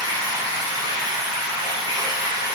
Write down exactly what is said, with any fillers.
(no speech)